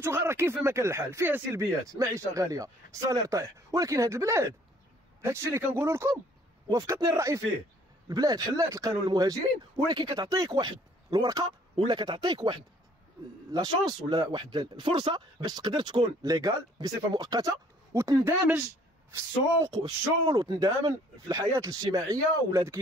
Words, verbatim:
شوف راه كيف ما كان الحال، فيها سلبيات، المعيشه غاليه، الصالير طايح، ولكن هاد البلاد هادشي اللي كنقولوا لكم وافقتني الراي فيه. البلاد حلات القانون المهاجرين، ولكن كتعطيك واحد الورقه ولا كتعطيك واحد لا شونس ولا واحد الفرصه باش تقدر تكون ليغال بصفه مؤقته وتندمج في السوق والشغل وتندمج في الحياه الاجتماعيه ولا